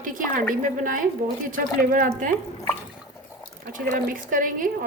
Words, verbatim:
की हांडी में बनाएं, बहुत ही अच्छा फ्लेवर आता है। अच्छी तरह मिक्स करेंगे और